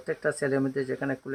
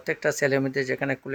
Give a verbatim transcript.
প্রত্যেকটা সেলের মধ্যে যেখানে